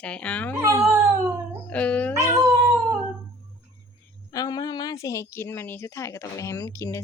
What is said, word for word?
ใจเอาเออเอามามาสิให้กินมานี่สุดท้ายก็ต้องได้ให้มันกินเด้อ